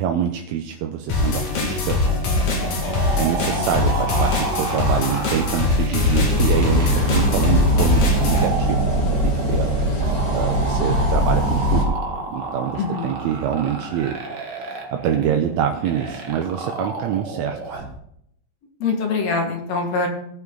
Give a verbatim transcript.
realmente crítica, você sendo artista, é necessário, faz parte do seu trabalho, não sei como se diz, e aí eu falando como negativo, porque uh, você trabalha com tudo, então você tem que realmente aprender a lidar com isso, mas você está no caminho certo. Muito obrigada, então, Vera.